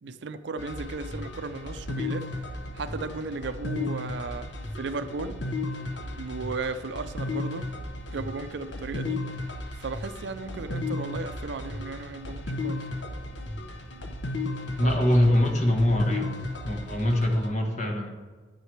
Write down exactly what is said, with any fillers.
بيستلم الكرة بينزل كده يستلم الكرة من النص وبيلف. حتى ده الجون اللي جابوه في ليفربول وفي الارسنال برضه جابوا جون كده بالطريقة دي. فبحس يعني ممكن الانتر والله يقفلوا عليهم يعني. لا هو هيبقى ماتش دمار يعني، هو ماتش هيبقى دمار فعلا.